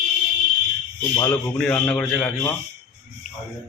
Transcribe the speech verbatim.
খুব ভালো ঘুগনি রান্না করেছে কাকিমা।